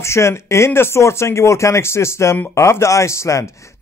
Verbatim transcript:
in the source and volcanic system of the Iceland.